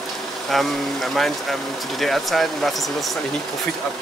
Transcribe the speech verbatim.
Ähm, er meint, ähm, zu D D R-Zeiten war es so, dass es eigentlich nicht Profit ab